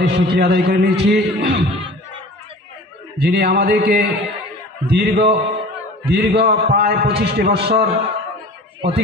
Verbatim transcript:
शुक्रिया आदाय करे निচ্ছি যিনি আমাদেরকে দীর্ঘ দীর্ঘ প্রায় পঁচিশটি বছর